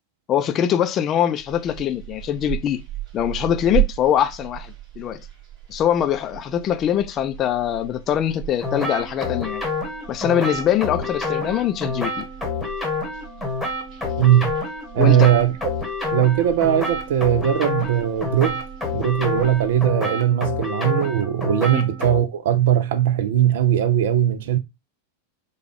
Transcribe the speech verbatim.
هو فكرته بس ان هو مش حاطط لك ليميت، يعني شات جي بي تي لو مش حاطط ليميت فهو احسن واحد دلوقتي. بس هو اما بيح- حاطط لك ليميت فانت بتضطر ان انت ت- تلجأ لحاجه تانية يعني. بس انا بالنسبه لي الاكثر استخداما شات جي بي تي. مم. وانت؟ آه لو كده بقى عايزك تجرب آه، جروك جروك اللي بقولك عليه ده ايلون ماسك اللي عامله، والليميت بتاعه اكبر حبة حلوين قوي قوي قوي من شات